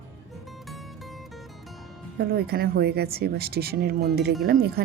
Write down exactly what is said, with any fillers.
চলো এখানে হয়ে গেছে, এবার স্টেশনের মন্দিরে গেলাম। এখানে